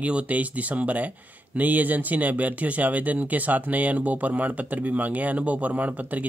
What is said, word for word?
वो तेईस दिसंबर है। नई एजेंसी ने अभ्यर्थियों से आवेदन के साथ नए अनुभव प्रमाण पत्र भी मांगे हैं। अनुभव प्रमाण पत्र की